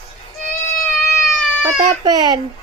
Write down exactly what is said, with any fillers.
What happened?